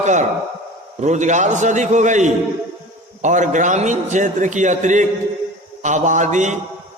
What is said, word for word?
रोजगार से अधिक हो गई और ग्रामीण क्षेत्र की अतिरिक्त आबादी